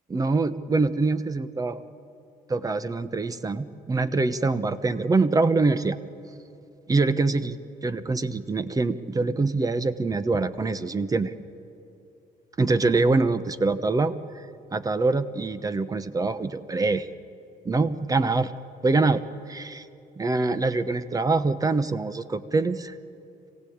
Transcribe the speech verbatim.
No, bueno, teníamos que hacer un trabajo. Tocaba hacer una entrevista, ¿no? Una entrevista a un bartender. Bueno, un trabajo en la universidad. Y yo le conseguí, yo le conseguí quien, quien- yo le conseguí a ella quien me ayudara con eso, ¿sí me entiende? Entonces yo le dije, bueno, no, te espero a tal lado, a tal hora, y te ayudo con ese trabajo. Y yo, breve, no, ganador, fue ganador. Ah, la ayudé con ese trabajo, tal, nos tomamos dos cócteles.